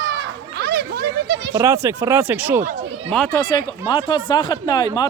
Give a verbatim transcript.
Faracek, Faracek, shoot. Matos, Matos, sag het nein.